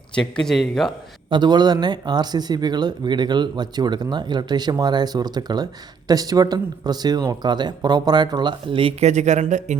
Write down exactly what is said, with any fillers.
Check ചെയ്യുക. അതുപോലെ തന്നെ ആർ സി സി ബികൾ വീടുകളിൽ വച്ചു കൊടുക്കുന്ന ഇലക്ട്രീഷ്യന്മാരായ സുഹൃത്തുക്കൾ ടെസ്റ്റ് ബട്ടൺ പ്രസ് ചെയ്ത് നോക്കാതെ പ്രോപ്പറായിട്ടുള്ള ലീക്കേജ് കറണ്ട്